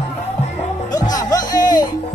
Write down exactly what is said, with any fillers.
Nước à vợ ê.